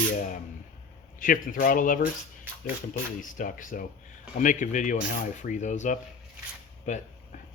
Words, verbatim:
the um, shift and throttle levers, they're completely stuck. So I'll make a video on how I free those up. But